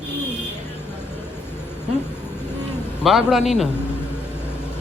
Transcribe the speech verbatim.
ಬಾಯ್ ಬಿಡ ನೀನು.